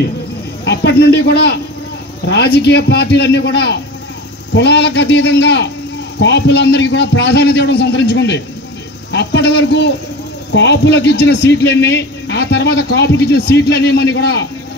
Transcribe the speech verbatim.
అప్పటి నుండి కూడా రాజకీయ పార్టీలన్నీ కూడా కులాలకు అతీతంగా కాపులందరికీ కూడా ప్రాధాన్యత ఇవ్వడం సంతరించుకుంది. అప్పటి వరకు కాపులకు ఇచ్చిన సీట్లన్నీ, ఆ తర్వాత కాపులకు ఇచ్చిన సీట్లన్నీ మన కూడా